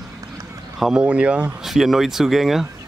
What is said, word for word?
Harmonia, vier Neuzugänge.